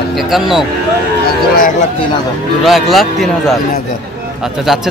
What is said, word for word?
একান্ন, এক লাখ তিন হাজার, এক লাখ তিন হাজার। আচ্ছা, যাচ্ছে